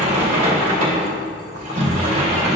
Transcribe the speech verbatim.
(no speech)